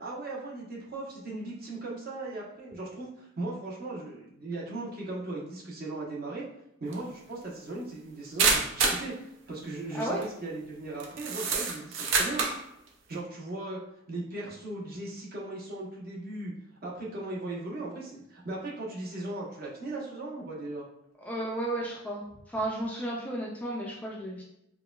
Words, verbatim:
Ah ouais, avant il était prof, c'était une victime comme ça, et après, genre je trouve, moi franchement, je- il y a tout le monde qui est comme toi, ils disent que c'est lent à démarrer, mais moi je pense que la saison un, c'est une des saisons que j'ai le plus kiffé, parce que je, je Ah ouais? savais ce qui allait devenir après, moi c'est vrai que je me dis, c'est trop bien. Genre tu vois les persos, Jesse, comment ils sont au tout début, après comment ils vont évoluer, en vrai c'est... Mais après quand tu dis saison un, tu l'as fini la saison un ou pas déjà? Euh, ouais, ouais, je crois. Enfin, je m'en souviens plus honnêtement, mais je crois que je l'ai vu.